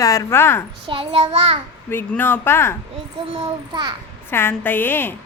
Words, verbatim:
సర్వ విఘ్నోప శాంతయే